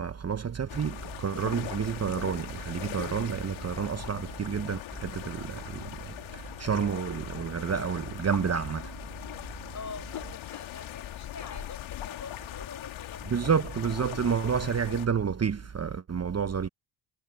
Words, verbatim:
خلاص هتسافري قرري تحجزي طيران، خليكي طيران لان الطيران اسرع بكتير جدا في حته شرم والغردقه والجنب ده عامه. بالظبط بالظبط الموضوع سريع جدا ولطيف، الموضوع ظريف.